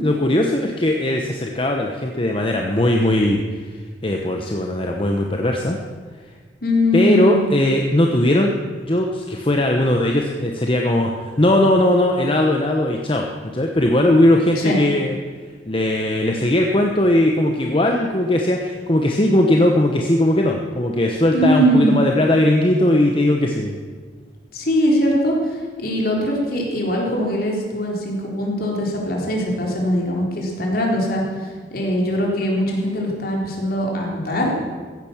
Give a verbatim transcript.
Lo curioso es que él se acercaba a la gente de manera muy, muy, eh, por decirlo de manera muy, muy perversa, mm. pero eh, no tuvieron, yo, que fuera alguno de ellos, eh, sería como, no, no, no, no, helado, helado y chao, ¿sabes? Pero igual hubo gente sí. que le, le seguía el cuento y como que igual, como que decía, como que sí, como que no, como que sí, como que no, como que suelta mm. un poquito más de plata gringuito y te digo que sí. Sí, es cierto. Y lo otro es que igual como que él estuvo en cinco puntos de esa plaza y esa plaza no digamos que es tan grande, o sea, eh, yo creo que mucha gente lo estaba empezando a notar